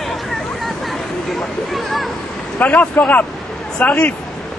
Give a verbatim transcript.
C'est pas grave, Corab, ça arrive.